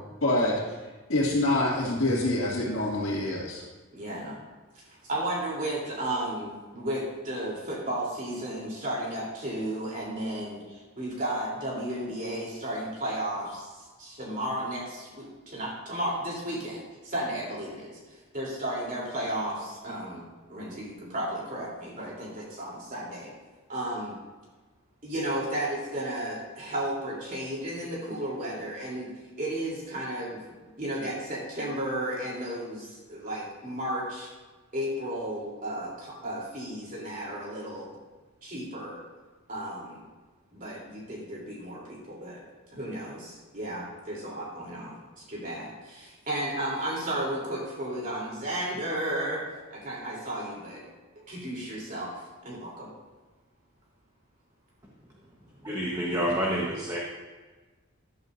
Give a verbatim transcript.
but it's not as busy as it normally is. Yeah. I wonder with um with the football season starting up too, and then we've got W N B A starting playoffs tomorrow, next week, tonight, tomorrow, this weekend, Sunday, I believe it is. They're starting their playoffs. Um, Renzi, you could probably correct me, but I think it's on Sunday. Um, you know, if that is gonna help or change, and then the cooler weather, and it is kind of, you know, that September and those like March, April uh, uh, fees and that are a little cheaper, um, but you think there'd be more people, but who knows? Yeah, there's a lot going on. It's too bad. And um, I'm sorry, real quick before we go on, Xander, I, kinda, I saw you, but introduce yourself and welcome. Good evening, y'all. My name is Xander.